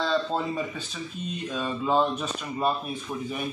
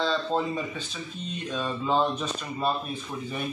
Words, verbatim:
polymer piston की, Justin Glock ने इसको डिज़ाइन